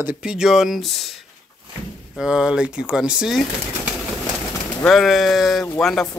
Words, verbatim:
The pigeons, uh, like you can see, very wonderful.